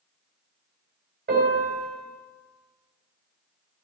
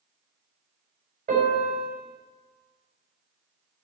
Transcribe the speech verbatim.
(no speech)